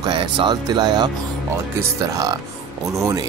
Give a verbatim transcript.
का एहसास दिलाया और किस तरह उन्होंने